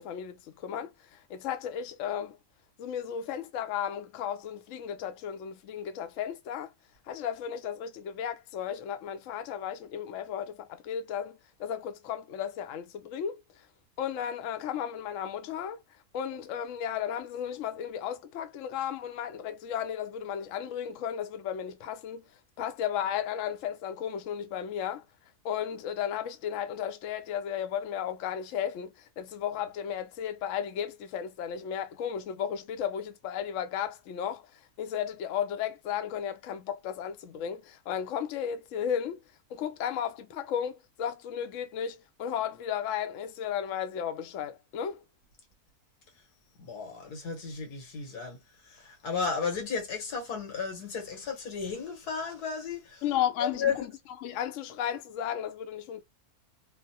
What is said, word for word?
Familie zu kümmern. Jetzt hatte ich ähm, so mir so Fensterrahmen gekauft, so ein Fliegengittertüren, so ein Fliegengitterfenster. Hatte dafür nicht das richtige Werkzeug und hat mein Vater, war ich mit ihm um elf Uhr heute verabredet, dann, dass er kurz kommt, mir das ja anzubringen. Und dann äh, kam er mit meiner Mutter und ähm, ja, dann haben sie es noch nicht mal irgendwie ausgepackt, den Rahmen, und meinten direkt so, ja, nee, das würde man nicht anbringen können, das würde bei mir nicht passen. Das passt ja bei allen anderen Fenstern komisch, nur nicht bei mir. Und äh, dann habe ich denen halt unterstellt, ja, so, ja, ihr wollt mir auch gar nicht helfen. Letzte Woche habt ihr mir erzählt, bei Aldi gäbe es die Fenster nicht mehr. Komisch, eine Woche später, wo ich jetzt bei Aldi war, gab es die noch. Nicht so, hättet ihr auch direkt sagen können, ihr habt keinen Bock, das anzubringen. Aber dann kommt ihr jetzt hier hin und guckt einmal auf die Packung, sagt so, nö, geht nicht, und haut wieder rein. Ich so, ja, dann weiß ich auch Bescheid, ne? Boah, das hört sich wirklich fies an. Aber, aber sind die jetzt extra von, äh, sind sie jetzt extra zu dir hingefahren quasi? Genau, an sich mich anzuschreien, zu sagen, das würde nicht funktionieren.